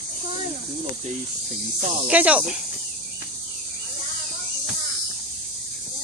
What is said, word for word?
古落地成沙落。繼續。